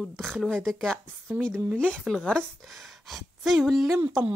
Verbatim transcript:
ودخلوا هذاك السميد مليح في الغرس حتى يولي مطمر.